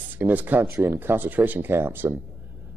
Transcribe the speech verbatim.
in this country in concentration camps and